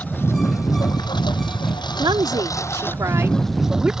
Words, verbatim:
"Clumsy!" she cried. "We're